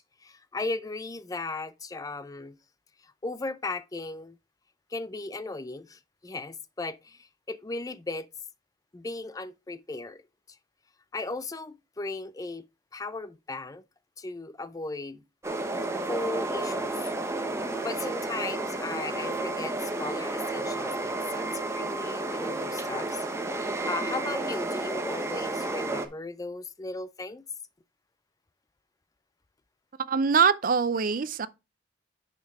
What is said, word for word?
I agree that um, overpacking can be annoying, yes, but it really beats being unprepared. I also bring a power bank to avoid phone issues. But sometimes I, I forget smaller essentials like sunscreen and other stuffs. Uh, how about you? Do you always remember those little things? Um, not always.